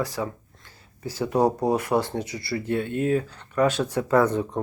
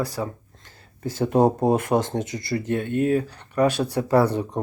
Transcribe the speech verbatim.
Після того пилосос не чуть-чуть є. І краще це пензликом.